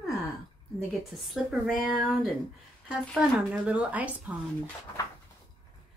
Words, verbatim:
Ah, and they get to slip around and have fun on their little ice pond.